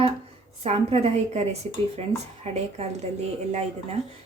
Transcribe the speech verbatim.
ಸಾಂಪ್ರದಾಯಿಕ recipe friends. ಹಳೆ ಕಾಲದಲ್ಲಿ ಎಲ್ಲ ಇದನ್ನು